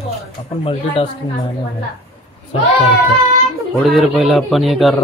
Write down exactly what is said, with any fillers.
आपण मल्टीटास्किंग नाही नाही सब करतो. थोडी देर पहिले आपण हे कर